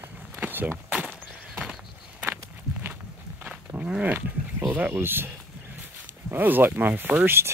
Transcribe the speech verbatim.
So, all right. Well, that was that was like my first